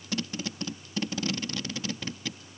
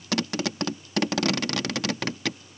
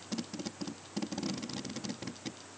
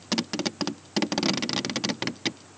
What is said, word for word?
(no speech)